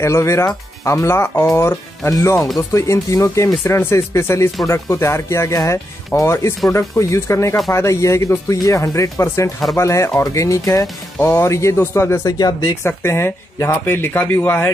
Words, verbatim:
Aloe vera, आंवला और लौंग। दोस्तों इन तीनों के मिश्रण से स्पेशली इस प्रोडक्ट को तैयार किया गया है और इस प्रोडक्ट को यूज करने का फायदा ये है कि दोस्तों ये हंड्रेड परसेंट हर्बल है, ऑर्गेनिक है और ये दोस्तों आप जैसा कि आप देख सकते हैं यहाँ पे लिखा भी हुआ है